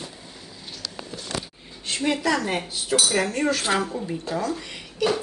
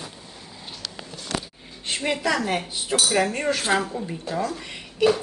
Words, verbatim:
Śmietanę z cukrem już mam ubitą i